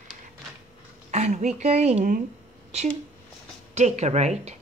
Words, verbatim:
And we're going to decorate